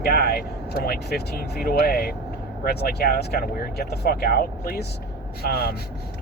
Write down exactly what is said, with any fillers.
guy from like fifteen feet away. Red's like, yeah, that's kind of weird. Get the fuck out, please. Um,